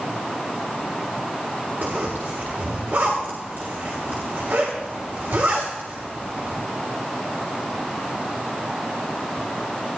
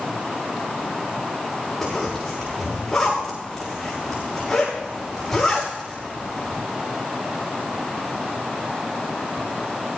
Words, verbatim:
(no speech)